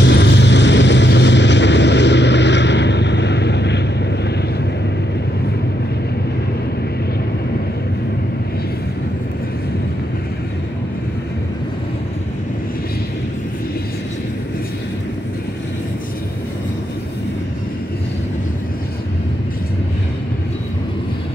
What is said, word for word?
(no speech)